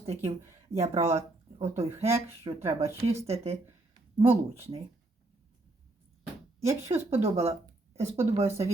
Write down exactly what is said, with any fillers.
Таків я брала отой хек, що треба чистити, молочний. Якщо сподобала, сподобався